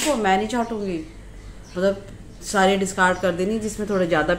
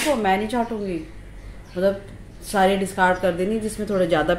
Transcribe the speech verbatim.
वो मैं नहीं चाटूंगी, मतलब सारे डिस्कार्ड कर देनी जिसमें थोड़े ज़्यादा